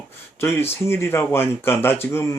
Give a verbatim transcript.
저기 생일이라고 하니까 나 지금